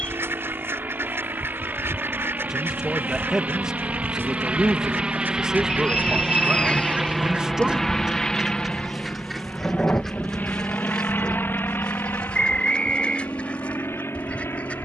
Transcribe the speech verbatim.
Toward the heavens, so that the roofs of the edifices were upon the ground and strong.